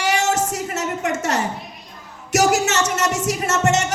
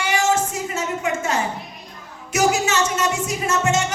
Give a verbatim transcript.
और सीखना भी पड़ता है, क्योंकि नाचना भी सीखना पड़ेगा।